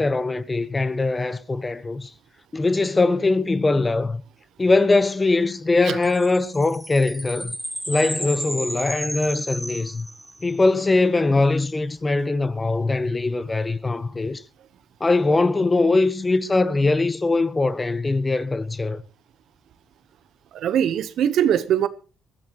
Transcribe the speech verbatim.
aromatic and uh, has potatoes, which is something people love. Even the sweets there have a soft character, like Rasagolla and the Sandesh. People say Bengali sweets melt in the mouth and leave a very calm taste. I want to know if sweets are really so important in their culture. Ravi, sweets in West Bengal.